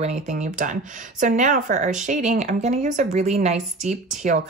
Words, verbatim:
anything you've done. So now for our shading, I'm going to use a really nice deep teal